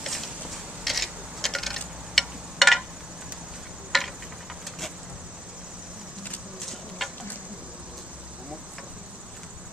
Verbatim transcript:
(no speech)